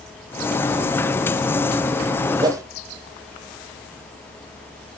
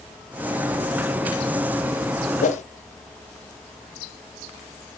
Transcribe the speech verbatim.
(no speech)